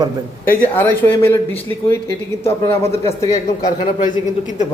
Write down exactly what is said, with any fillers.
পারবেন। এই যে আড়াইশো এম এল এর ডিশ লিকুইড, এটি কিন্তু আপনারা আমাদের কাছ থেকে একদম কারখানা প্রাইসে কিন্তু কিনতে পারবেন।